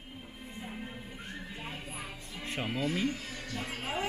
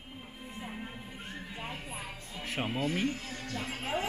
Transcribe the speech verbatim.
小猫咪。